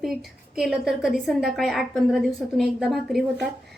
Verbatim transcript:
पीठ केलं तर कधी संध्याकाळी आठ पंधरा दिवसातून एकदा भाकरी होतात